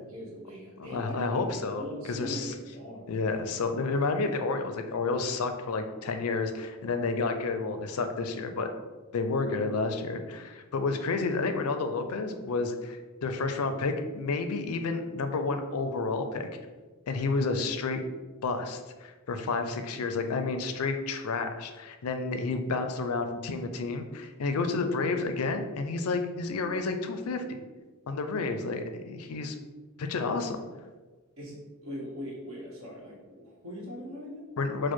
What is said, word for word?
I, I hope so, because there's yeah. So it reminded me of the Orioles. Like the Orioles sucked for like ten years, and then they got good. Well, they sucked this year, but they were good last year. But what's crazy is I think Ronaldo Lopez was their first round pick, maybe even number one overall pick, and he was a straight bust for five, six years. Like I mean, straight trash. And then he bounced around from team to team, and he goes to the Braves again, and he's like his E R A is like two fifty on the Braves. Like he's pitching awesome. Is wait wait wait sorry like who are you talking about again? We're, we're